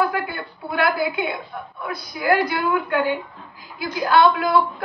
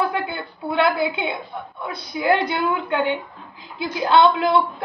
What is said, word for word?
हो सके पूरा देखें और शेयर जरूर करें, क्योंकि आप लोग